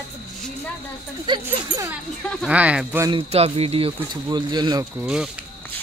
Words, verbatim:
बिना दर्शन हाँ बनुता वीडियो कुछ बोल जो नको।